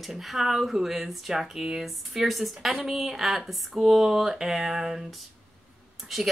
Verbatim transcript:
Hao, who is Jackie's fiercest enemy at the school, and she gets